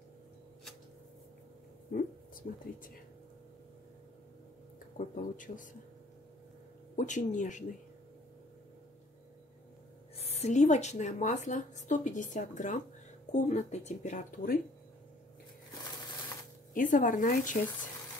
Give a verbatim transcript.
М? Смотрите, какой получился. Очень нежный. Сливочное масло сто пятьдесят грамм комнатной температуры и заварная часть